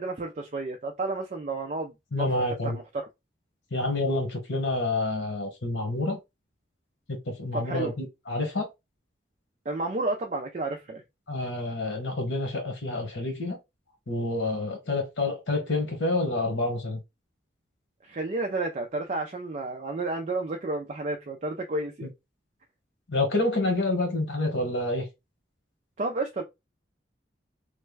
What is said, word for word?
عندنا فرطة شوية. طب تعالى مثلا لو هنقعد أنا نقعد في معاك حتة أهو. محترمة. يا عم يلا نشوف لنا في المعمورة، حتة في طب المعمورة حلو. دي عارفها. المعمورة اه طبعا اكيد عارفها يعني. آه ناخد لنا شقة فيها أو شاليه فيها، وثلاث ثلاث أيام كفاية ولا أربعة مثلا؟ خلينا ثلاثة ثلاثة عشان عندنا عندنا مذاكرة وامتحانات، فثلاثة كويس يعني. لو كده ممكن نأجلها بعد الامتحانات ولا إيه؟ طب قشطة.